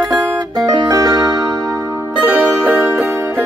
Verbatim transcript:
(no speech)